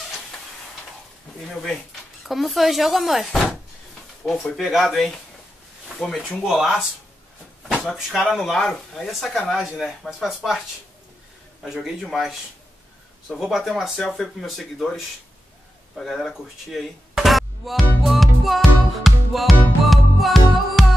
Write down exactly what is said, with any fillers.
E aí, meu bem? Como foi o jogo, amor? Pô, foi pegado, hein? Pô, meti um golaço. Só que os caras anularam. Aí é sacanagem, né? Mas faz parte. Mas joguei demais. Só vou bater uma selfie aí pros meus seguidores. Pra galera curtir aí.